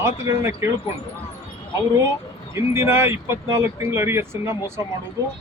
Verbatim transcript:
ಮಾತುಗಳನ್ನ ಕೇಳಿಕೊಂಡು ಅವರು ಹಿಂದಿನ ಇಪ್ಪತ್ನಾಲ್ಕು ತಿಂಗಳ ಅರಿಯಸ್ಸನ್ನ ಮೋಸ ಮಾಡುವುದು